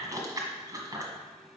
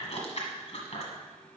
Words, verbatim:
(no speech)